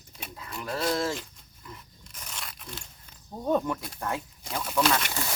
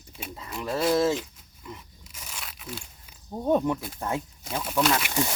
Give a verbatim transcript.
เป็นทางเลยโอ้หมดเด็กสายแนวกับประมาณ